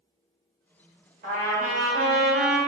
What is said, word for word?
(no speech)